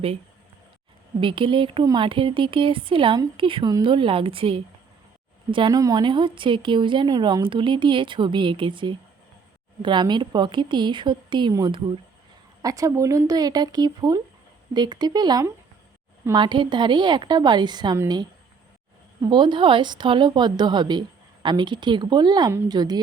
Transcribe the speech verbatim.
বিকেলে একটু মাঠের দিকে এসেছিলাম, কি সুন্দর লাগছে, যেন মনে হচ্ছে কেউ যেন রং তুলি দিয়ে ছবি এঁকেছে। গ্রামের প্রকৃতি সত্যিই মধুর। আচ্ছা বলুন তো এটা কি ফুল? দেখতে পেলাম মাঠের ধারেই একটা বাড়ির সামনে, বোধ হয় স্থলপদ্ম হবে। আমি কি ঠিক বললাম? যদি